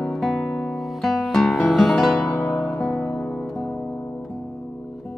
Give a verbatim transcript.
(no speech)